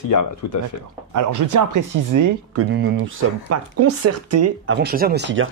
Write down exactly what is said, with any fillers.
Cigares, là, tout à fait. Alors, je tiens à préciser que nous ne nous sommes pas concertés avant de choisir nos cigares.